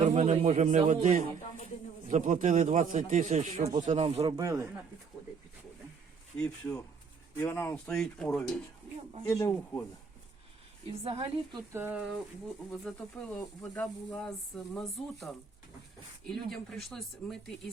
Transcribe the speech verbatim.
Ми не можемо не води. Заплатили двадцять тисяч, щоб оце нам зробили. Вона підходить, підходить. І все. І вона стоїть уровень. І не уходить. І взагалі тут е, затопило, вода була з мазутом. І людям прийшлось мити із